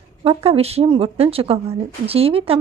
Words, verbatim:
ఒక్క విషయం గుర్తుంచుకోవాలి, జీవితం